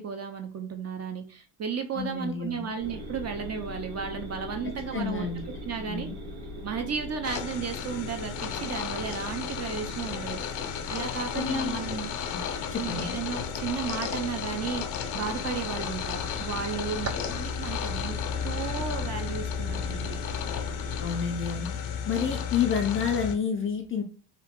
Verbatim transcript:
పోదాం అనుకుంటున్నారా అని. వెళ్ళిపోదాం అవునండి. అనుకునే అవును. వాళ్ళని ఎప్పుడు వెళ్ళనివ్వాలి. వాళ్ళని బలవంతంగా మనం ఖచ్చితంగా అండి. వంటపెట్టినా గాని, మన జీవితం నాశనం చేస్తూ ఉంటారు తప్పించి దానివల్ల ఎలాంటి ప్రయోజనం ఉండదు. అలా కాకుండా కొన్ని మనం హ్మ్. చెప్పండి. ఏదైనా ఒక చిన్న మాటన్నా గాని బాధపడే వాళ్ళుంటారు. వాళ్ళు నిజానికి మనకి ఎంతో వాల్యూ ఇస్తున్నారండి. అవునండి. అవును. మరి ఈ బంధాలని వీటిని